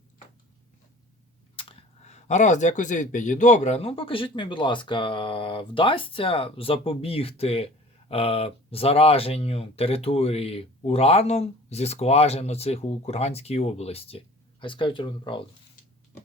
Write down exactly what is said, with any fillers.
Гаразд, дякую за відповіді. Добре, ну покажіть мені, будь ласка, вдасться запобігти е, зараженню території ураном зі скважин оцих у Курганській області? Хай скажуть ровно правду.